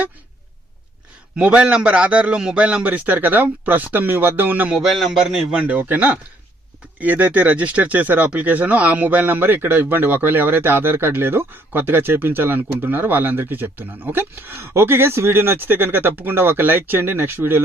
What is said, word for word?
Mobile number, ఆధార్లో mobile number ఇస్తారు కదా, ప్రస్తుతం మీ వద్ద ఉన్న మొబైల్ నంబర్ని ఇవ్వండి. ఓకేనా, ఏదైతే రిజిస్టర్ చేశారో అప్లికేషన్ ఆ మొబైల్ నంబర్ ఇక్కడ ఇవ్వండి. ఒకవేళ ఎవరైతే ఆధార్ కార్డు లేదు కొత్తగా చేయించాలనుకుంటున్నారో వాళ్ళందరికీ చెప్తున్నాను. ఓకే ఓకే గైస్, వీడియో నచ్చితే కనుక తప్పకుండా ఒక లైక్ చేయండి. నెక్స్ట్ వీడియోలో